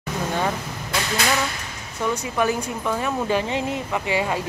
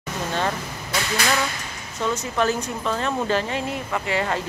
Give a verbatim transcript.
Fortuner, Fortuner solusi paling simpelnya mudahnya ini pakai H I D